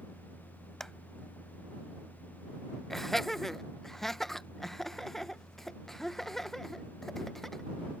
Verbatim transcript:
(no speech)